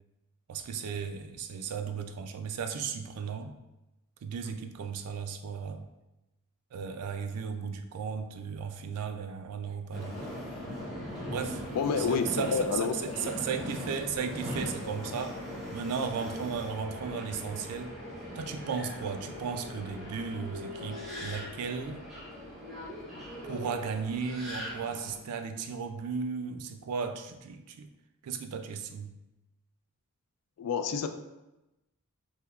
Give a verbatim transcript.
Parce que c'est, c'est, c'est à double tranchant. Mais c'est assez surprenant que deux équipes comme ça là soient euh, arrivées au bout du compte euh, en finale euh, en Europa League. Bref, Bon, mais c'est- oui, ça, ça, ça, alors, c'est- ça, ça a été fait, ça a été fait, c'est comme ça. Maintenant, rentrons dans, rentrons dans l'essentiel. Toi, tu penses quoi? Tu penses que des deux équipes, laquelle pourra gagner, on pourra assister à des tirs au but? C'est quoi? Tu, tu, tu, qu'est-ce que toi tu estimes? bon, si ça